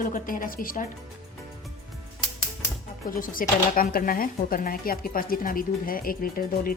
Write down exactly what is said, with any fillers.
चलो करते हैं रेसिपी स्टार्ट। आपको जो सबसे पहला काम करना है वो करना है कि आपके पास जितना भी दूध है, एक लीटर, दो लीटर